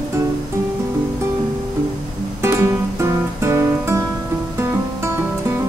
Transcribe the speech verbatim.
(no speech)